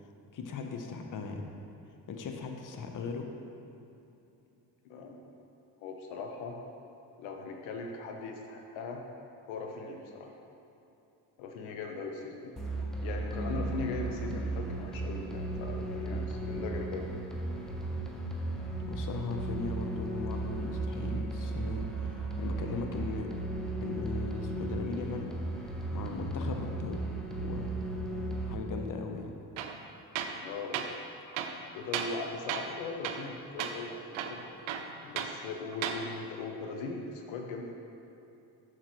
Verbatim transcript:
أكيد في حد يستحقها يعني. أنت شايف في حد يستحق غيره؟ هو بصراحة لو هنتكلم كحد يستحقها هو رافينيا. بصراحة رافينيا جامد أوي السيزون ده، يعني كمان رافينيا جاي السيزون اللي فات كان وحش أوي، يعني السيزون ده جامد أوي. بصراحة رافينيا برضه هو مستحيل، بس أنا بكلمك إن إن اسمه ده لامين يامال مع المنتخب هو حاجة جامدة أوي يعني. اه ده هو صعب كده بس، والبرازيل سكواد جامد.